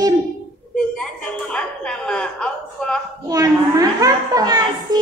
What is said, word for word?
Dengan nama Allah yang Maha Pengasih.